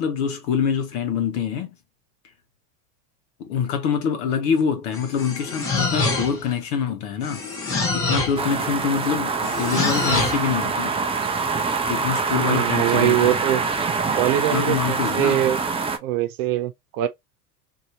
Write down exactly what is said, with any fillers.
मतलब जो स्कूल में जो फ्रेंड बनते हैं, उनका तो मतलब अलग ही वो होता है, मतलब उनके साथ इतना प्योर कनेक्शन होता है ना, इतना प्योर कनेक्शन तो मतलब कॉलेज वाले तो ऐसे भी नहीं होता, जितना स्कूल वाले हाँ फ्रेंड से भाई, वो रहता है। तो कॉलेज वाले इतना तो तो मान के चलो ना। वैसे वैसे